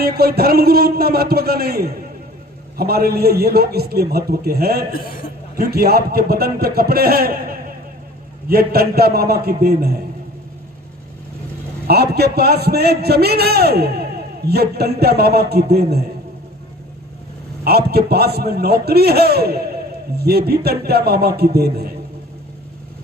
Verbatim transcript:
ये कोई धर्मगुरु उतना महत्व का नहीं है हमारे लिए। ये लोग इसलिए महत्व के हैं क्योंकि आपके बदन पे कपड़े हैं, ये टंटा मामा की देन है। आपके पास में जमीन है, ये टंटा मामा की देन है। आपके पास में नौकरी है, ये भी टंटा मामा की देन है।